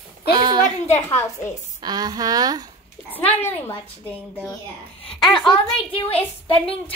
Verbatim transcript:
This uh, is what in their house is. Uh-huh. It's not really much thing though. Yeah. And all they do is spending